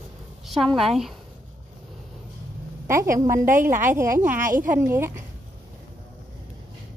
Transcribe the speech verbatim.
Xong rồi tới chừng mình đi lại thì ở nhà y thinh vậy đó.